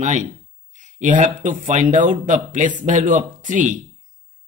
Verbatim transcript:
nine. You have to find out the place value of three